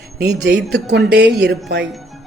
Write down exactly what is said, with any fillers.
நீ ஜெயித்து கொண்டே இருப்பாய்.